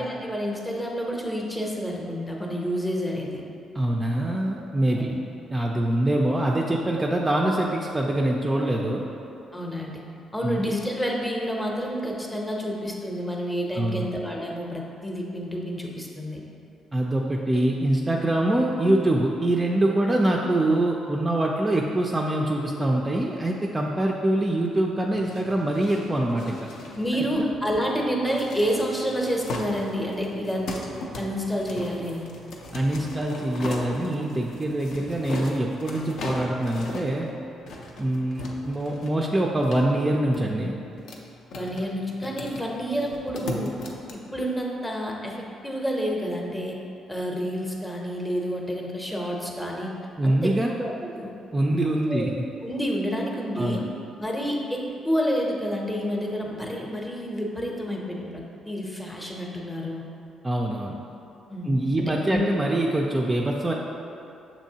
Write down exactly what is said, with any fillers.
మన ఇన్‌స్టాగ్రామ్‌లో కూడా చూయించేస్తదనుకుంటా మన యూసేజ్ అనేది. అవునా? మేబీ. అది ఉందేమో. అదే చెప్పాను కదా! దానిలో సెట్టింగ్స్ పెద్దగా నేను చూడలేదు. అవునా అండి. అవును. హ్మ్. డిజిటల్ వెల్ బీయింగ్‌లో మాత్రం ఖచ్చితంగా చూపిస్తుంది. మనం ఏ టైంకి అవును. ఎంత వాడామో ప్రతీది పిన్ టు పిన్ చూపిస్తుంది. అదొకటి. ఇన్‌స్టాగ్రాము, యూట్యూబ్ ఈ రెండు కూడా నాకు ఉన్న వాటిలో ఎక్కువ సమయం చూపిస్తా ఉంటాయి. అయితే కంపారిటివ్‌లీ యూట్యూబ్ కన్నా ఇన్‌స్టాగ్రామ్ మరీ ఎక్కువనమాట ఇక. మీరు అలాంటి నిర్ణయం ఏ సంవత్సరంలో చేసుకున్నారండి? అంటే ఇదంతా అన్‌ఇన్‌స్టాల్ చేయాలి అని. అన్‌ఇన్‌స్టాల్ చెయ్యాలని దగ్గర దగ్గరగా నేను ఎప్పటి నుంచి పోరాడుతున్నానంటే హ్మ్. మో మోస్ట్‌లీ ఒక 1 ఇయర్ నుంచండి. ఒక ఇయర్ నుంచి. కానీ ఒక ఇయర్ అప్పుడు ఇప్పుడున్నంత ఎఫెక్టివ్‌గా లేదు కదా! అంటే ఆహ్, రీల్స్ కానీ, లేదు అంటే గనుక షార్ట్స్ కానీ అంత ఉందిగా. ఎక్కువగా లేదు. ఉంది. ఉంది. ఉంది. ఉండడానికి ఉంది. అవును. మరీ ఎక్కువ లేదు కదా! అంటే ఈ మధ్య కాలం మరీ, మరీ విపరీతం అయిపోయింది. ప్రతీది ఫ్యాషన్ అంటున్నారు. అవునవును. హ్మ్. ఈ అంటే మధ్య అంటే మరీ కొంచెం బీభత్సం